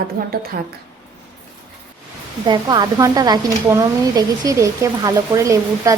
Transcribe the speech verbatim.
আধ ঘন্টা থাক। দেখো আধ ঘন্টা রাখিনি, পনেরো মিনিট রেখেছি। রেখে ভালো করে লেবুটা